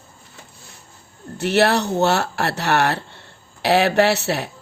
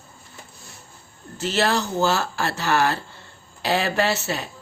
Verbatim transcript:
दिया हुआ आधार एबेस है।